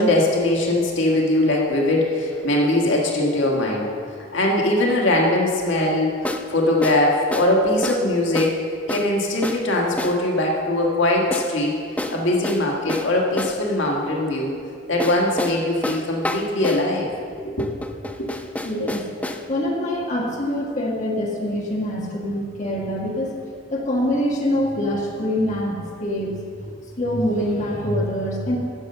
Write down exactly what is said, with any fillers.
Destinations stay with you like vivid memories etched into your mind. And even a random smell, photograph, or a piece of music can instantly transport you back to a quiet street, a busy market, or a peaceful mountain view that once made you feel completely alive. Yes. One of my absolute favorite destination has to be Kerala because the combination of lush green landscapes, slow moving backwaters, and